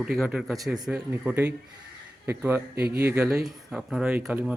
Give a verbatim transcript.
কুটিঘাটের কাছে এসে নিকটেই একটু এগিয়ে গেলেই আপনারা এই কালী